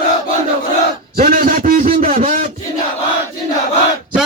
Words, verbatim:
জনজাতি জিন্দাবাদ।